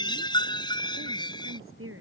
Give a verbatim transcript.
Sin and spirit.